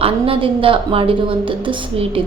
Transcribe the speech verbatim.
ಅನ್ನದಿಂದ ಮಾಡಿರುವಂಥದ್ದು ಸ್ವೀಟ್ ಇದು.